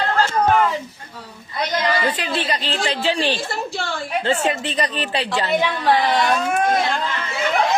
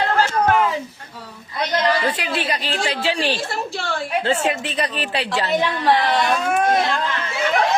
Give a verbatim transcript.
Roser, di ka kita dyan eh. Roser, di ka kita dyan. Okay lang, ma'am.